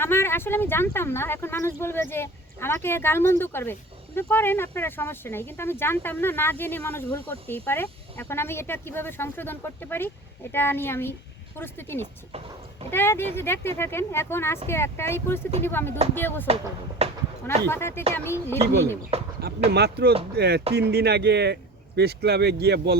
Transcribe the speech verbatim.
আমার আসলে আমি জানতাম না, এখন মানুষ বলবে যে আমাকে গালমন্দ করবে, কিন্তু করেন আপনারা, সমস্যা নাই, কিন্তু আমি জানতাম না, না জেনে মানুষ ভুল করতেই পারে। এখন আমি এটা কিভাবে সংশোধন করতে পারি এটা নিয়ে আমি প্রস্তুতি নিচ্ছি, এটা দিয়ে যে দেখতে থাকেন। এখন আজকে একটা এই প্রস্তুতি নিব, আমি দুধ দিয়ে গোসল করবো, ওনার কথা থেকে আমি লিভ নিয়ে নেব। আপনি মাত্র তিন দিন আগে প্রেস ক্লাবে গিয়ে বল